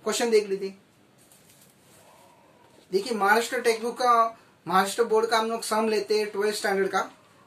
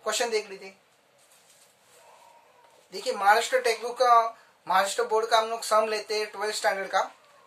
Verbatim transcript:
Question देख लीजिए। देखिए महाराष्ट्र टेक्स्ट बुक का, महाराष्ट्र बोर्ड का हम लोग सम लेते हैं ट्वेल्थ स्टैंडर्ड का।